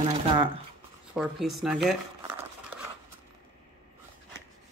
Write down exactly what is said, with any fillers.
And I got four-piece nugget.